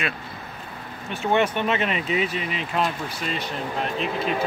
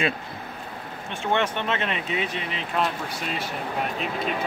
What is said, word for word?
Mister West, I'm not going to engage you in any conversation, but you can keep talking.